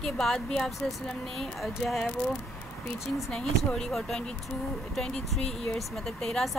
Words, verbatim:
के बाद भी आप सल्लल्लाहु अलैहि वसल्लम ने जो है वो प्रीचिंग्स नहीं छोड़ी और twenty two twenty three years मतलब तेरह